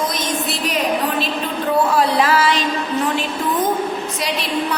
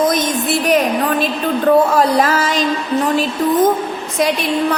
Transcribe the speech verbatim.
So easy day. No need to draw a line. No need to set in